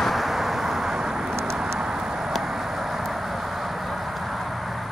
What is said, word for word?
(no speech)